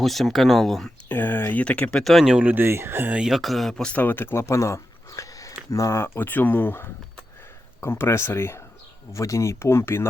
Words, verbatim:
Гостям каналу. Є таке питання у людей, як поставити клапана на оцьому компресорі в водяній помпі на